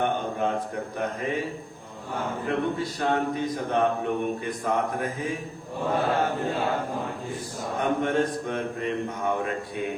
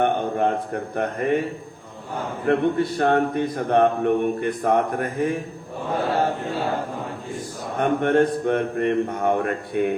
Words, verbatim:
और राज करता है। प्रभु की शांति सदा आप लोगों के साथ रहे। हम परस्पर प्रेम भाव रखें।